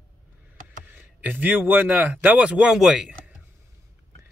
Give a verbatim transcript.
If you wanna, that was one way.